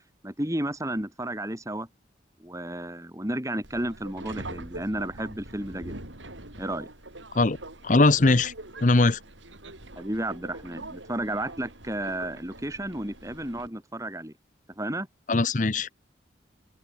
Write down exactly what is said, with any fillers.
ما تيجي مثلا نتفرج عليه سوا و... ونرجع نتكلم في الموضوع ده تاني، لان انا بحب الفيلم ده جدا. ايه رايك؟ خلاص خلاص ماشي، انا موافق. حبيبي يا عبد الرحمن، نتفرج، ابعت لك اللوكيشن ونتقابل نقعد نتفرج عليه. اتفقنا؟ خلاص ماشي.